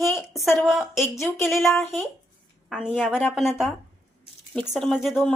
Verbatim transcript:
हे सर्व एकजीव केलेलं आहे आणि यावर आपण आता मिक्सरमध्ये दोन